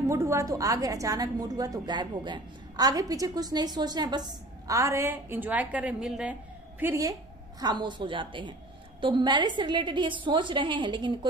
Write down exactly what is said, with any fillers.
Mood हुआ तो आ गए, अचानक मूड हुआ तो गायब हो गए। आगे पीछे कुछ नहीं सोच रहे हैं, बस आ रहे हैं, एंजॉय कर रहे हैं, मिल रहे हैं, फिर ये खामोश हो जाते हैं। तो मैरिज से रिलेटेड ये सोच रहे हैं लेकिन